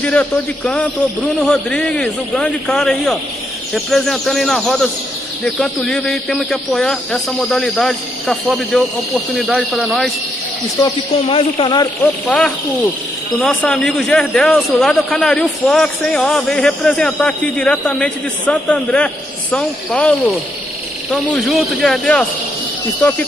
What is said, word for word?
Diretor de canto, o Bruno Rodrigues, o grande cara aí, ó, representando aí na roda de canto livre, aí temos que apoiar essa modalidade que a F O B deu oportunidade para nós. Estou aqui com mais um canário, o Parco, do nosso amigo Gerdelso, lá do Canarinho Fox, hein, ó, veio representar aqui diretamente de Santo André, São Paulo. Tamo junto, Gerdelso. Estou aqui